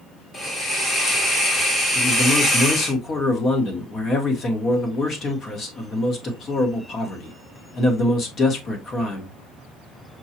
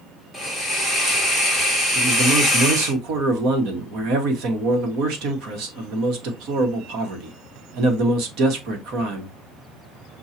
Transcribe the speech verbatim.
The most noisome quarter of London, where everything wore the worst impress of the most deplorable poverty and of the most desperate crime.